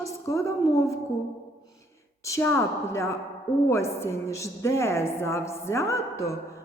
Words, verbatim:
скоромовку. Чапля осінь жде завзято,